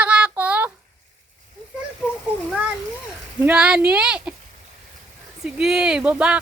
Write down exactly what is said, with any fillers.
nga ako. Cellphone ko nga ni. Nga ni. Sige, baba